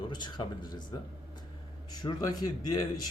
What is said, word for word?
doğru çıkabiliriz de. Şuradaki diğer